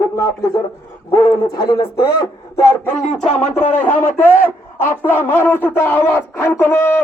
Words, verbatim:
आपली जर बोलणी झाली नसते तर दिल्लीच्या मंत्रालयामध्ये आपला माणूस आवाज खानकलो